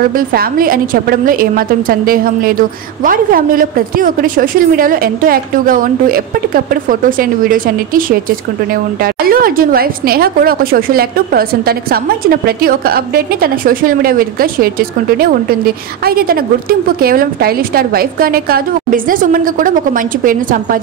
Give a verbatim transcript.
Honourable family అని చెప్పడంలో ఏమాత్రం సందేహం లేదు. వారి ఫ్యామిలీలో ప్రతి ఒక్కరు సోషల్ మీడియాలో ఎంతో యాక్టివ్గా ఉంటూ ఎప్పటికప్పుడు ఫొటోస్ అండ్ వీడియోస్ అన్నిటినీ షేర్ చేసుకుంటూనే ఉంటారు. అల్లు అర్జున్ వైఫ్ స్నేహ కూడా ఒక సోషల్ యాక్టివ్ పర్సన్. తనకు సంబంధించిన ప్రతి ఒక్క అప్డేట్ని తన సోషల్ మీడియా వేదికగా షేర్ చేసుకుంటూనే ఉంటుంది. అయితే తన గుర్తింపు కేవలం స్టైలిష్ స్టార్ వైఫ్ గానే కాదు, బిజినెస్ ఉమెన్ గా కూడా ఒక మంచి పేరును సంపాదించారు.